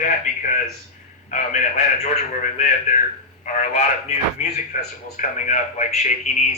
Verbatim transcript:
that because um, in Atlanta, Georgia, where we live, there are a lot of new music festivals coming up, like Shaky Knees